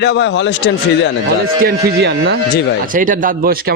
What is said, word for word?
এটা ভাই Holstein Friesian Holstein Friesian না জি ভাই আচ্ছা এটার দাঁত বয়স কেমন